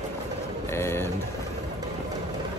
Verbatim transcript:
and